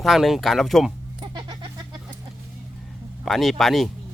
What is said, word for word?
ทางหนึ่งการรับชมป่านี่ป่านี่